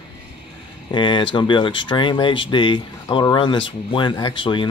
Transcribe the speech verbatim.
and it's going to be on extreme H D. I'm going to run this when actually, you know,